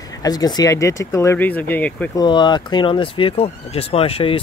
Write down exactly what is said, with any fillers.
As you can see, I did take the liberties of getting a quick little uh, clean on this vehicle. I just want to show you